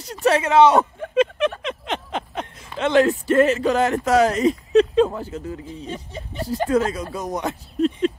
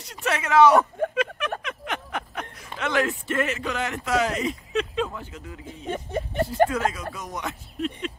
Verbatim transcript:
She take it off. That lady scared to go down the thing. Why she gonna do it again? She still ain't gonna go watch.